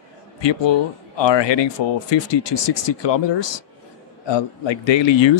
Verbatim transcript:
People are heading for fifty to sixty kilometers, uh, like daily use.